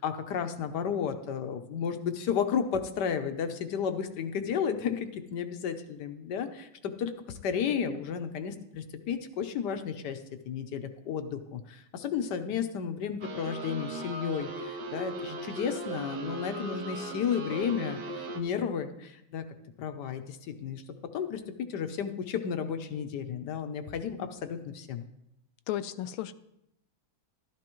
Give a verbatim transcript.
а как раз наоборот, э, может быть, все вокруг подстраивать, да, все дела быстренько делать, да, какие-то необязательные, да, чтобы только поскорее уже наконец-то приступить к очень важной части этой недели, к отдыху, особенно совместному времяпрепровождению с семьей. Да, это же чудесно, но на это нужны силы, время, нервы, да, как ты права, и действительно, и чтобы потом приступить уже всем к учебно-рабочей неделе, да, он необходим абсолютно всем. Точно, слушай.